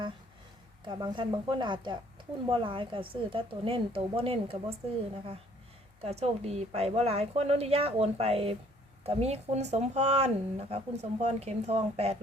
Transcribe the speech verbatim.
กับบางท่านบางคนอาจจะทุนบ่หลายกับซื้อแต่ตัวเน้นตัวบ่เน้นกับบ่ซื้อนะคะก็โชคดีไปบ่หลายคนนนทิยาโอนไปก็มีคุณสมพรนะคะคุณสมพรเข็มทองแปด